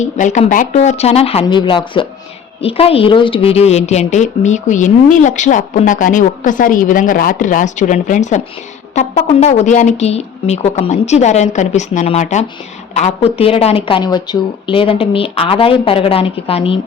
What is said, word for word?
Welcome back to our channel Hanvi vlogs. ఇక ఈరోజు video ఏంటి అంటే, మీకు ఎన్ని లక్షల అప్పున్నా కానీ ఒక్కసారి ఈ విధంగా రాత్రి రాసి చూడండి ఫ్రెండ్స్. తప్పకుండా ఉదయానికి మీకు ఒక మంచి దారి అనేది కనిపిస్తుంది అన్నమాట. అప్పు తీరడానికి కానివచ్చు, లేదంటే మీ ఆదాయం పెరగడానికి కానీ,